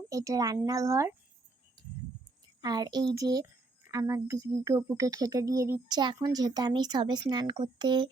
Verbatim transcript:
এটা রান্নাঘর। আর এই যে আমার দিদি গপুকে খেতে দিয়ে দিচ্ছে এখন, যেহেতু আমি সবে স্নান করতে